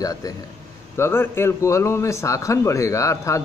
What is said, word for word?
जाते हैं। तो अगर एल्कोहलों में शाखन बढ़ेगा अर्थात